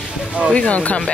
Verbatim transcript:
We're gonna come back.